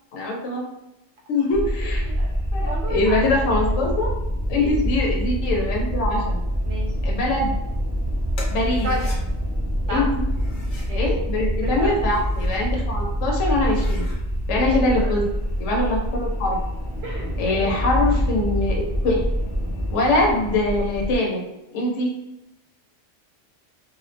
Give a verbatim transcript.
عارفة. يبقى كده خمستاشر. انت ماشي. زيرو زيرو، يبقى انت كده عشرة. ماشي. بلد. باريس. ايطاليا. صح. انت ايه بريطانيا صح، يبقى انت خمستاشر وانا عشرين، يبقى انا كده اللي فزت، يبقى انا اللي هختار الحرف. إيه حرف ال ت. ولد. آه، تامر. انت